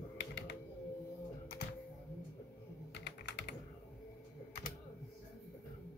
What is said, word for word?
(no speech)